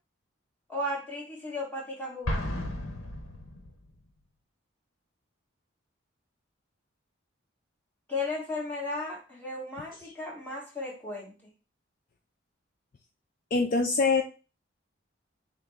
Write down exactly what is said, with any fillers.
o artritis idiopática jugosa. ¿Qué es la enfermedad reumática más frecuente? Entonces,